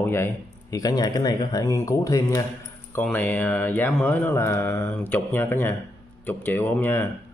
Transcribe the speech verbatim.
vậy. Thì cả nhà cái này có thể nghiên cứu thêm nha. Con này giá mới nó là chục nha cả nhà, chục triệu không nha.